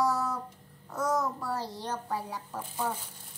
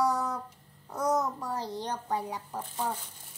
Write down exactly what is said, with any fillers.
Oh, oh boy, yo pala po po.